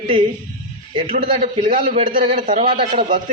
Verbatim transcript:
ఎట్లుంటుందంటే పిల్లగాళ్ళు పెడతారు కానీ తర్వాత అక్కడ భక్తి